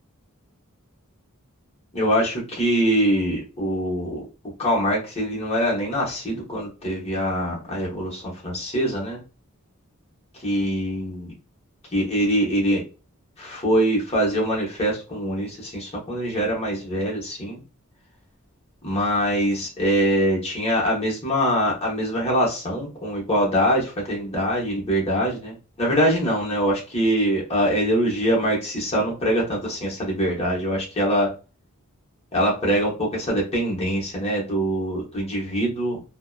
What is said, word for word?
Eu acho que o, o Karl Marx ele não era nem nascido quando teve a, a Revolução Francesa, né? Que, que ele, ele foi fazer o Manifesto Comunista assim, só quando ele já era mais velho, assim, mas é, tinha a mesma, a mesma relação com igualdade, fraternidade, liberdade, né? Na verdade, não, né? Eu acho que a ideologia marxista não prega tanto assim essa liberdade. Eu acho que ela ela prega um pouco essa dependência, né, do, do indivíduo